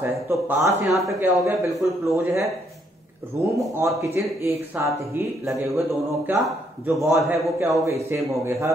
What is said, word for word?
है, तो पास यहां पे क्या हो गया, बिल्कुल क्लोज है। रूम और किचन एक साथ ही लगे हुए, दोनों का जो वॉल है वो क्या हो गई, सेम हो गया।